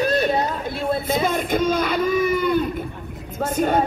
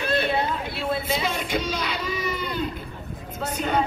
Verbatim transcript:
يا ايها الناس تبارك الله عليك تبارك الله